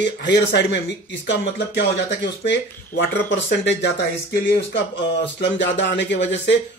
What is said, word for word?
higher side में, इसका मतलब क्या हो जाता है कि उस पर वाटर परसेंटेज जाता है, इसके लिए उसका स्लम ज्यादा आने की वजह से